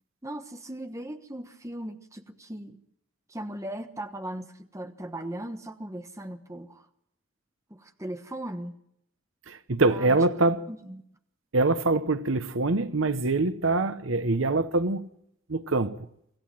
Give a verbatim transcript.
Nossa, isso me veio aqui um filme que, tipo, que, que a mulher tava lá no escritório trabalhando, só conversando por, por telefone. Então, Ah, ela acho que eu tá, entendi. ela fala por telefone, mas ele tá, e e ela tá no, no campo.